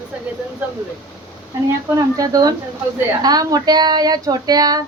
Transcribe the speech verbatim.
सगळेजण जमले आणि ह्या पण आमच्या दोन भाऊजया, हा मोठ्या या छोट्या